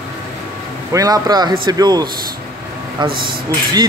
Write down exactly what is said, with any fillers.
Põe lá para receber os, as, os vídeos.